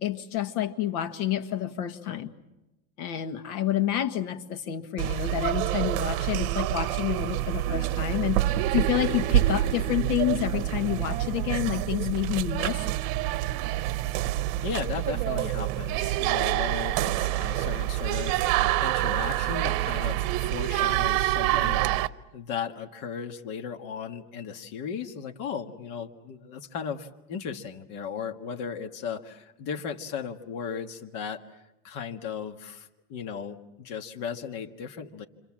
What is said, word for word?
it's just like me watching it for the first time. And I would imagine that's the same for you, that anytime you watch it, it's like watching the movie for the first time. And do you feel like you pick up different things every time you watch it again, like things maybe you missed? Yeah, that definitely happens. That occurs later on in the series. It's like, oh, you know, that's kind of interesting there. Or whether it's a different set of words that kind of, you know, just resonate differently